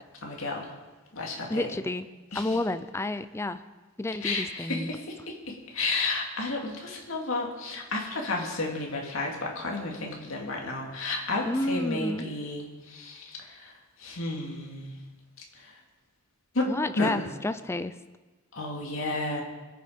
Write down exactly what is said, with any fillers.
I'm a girl. Why should I pay? Literally, I'm a woman. I yeah. We don't do these things. I don't. What's another? I feel like I have so many red flags, but I can't even think of them right now. I would mm. say maybe. Hmm. What dress? Dress taste. Oh yeah.